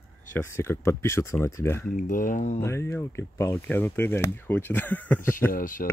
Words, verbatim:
Сейчас все как подпишутся на тебя. Да. Да елки-палки, а ну тогда не хочет. Сейчас, сейчас.